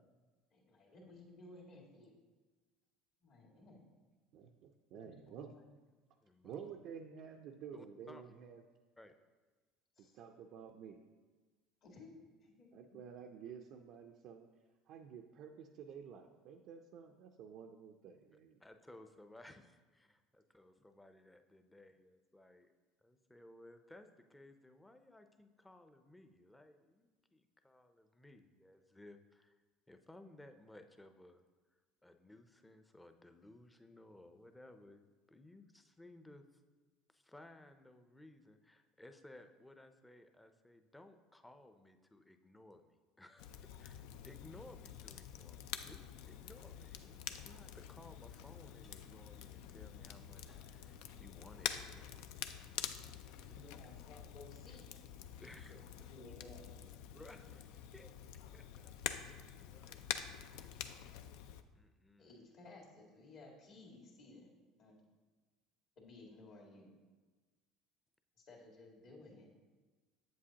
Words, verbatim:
They'd be like, look what you doing this here. I'm like, man, Dang, what, what would they have to do that they would have right to talk about me? I'm glad I can give somebody something. I can give purpose to their life. Ain't that something? That's a wonderful thing, ain't it? I told somebody, I told somebody that today. It's like, I said, well, if that's the case, then why y'all keep calling me? Like, you keep calling me as if, if I'm that much of a, a nuisance or delusional or whatever, but you seem to find no reason. It's that what I say, I say, don't call me to ignore me. Ignore me to ignore me. Just ignore me. You don't have to call my phone and ignore me and tell me how much you want it. Yeah, have no seat. Right. Each passes V I P seating to be ignoring you instead of just doing it.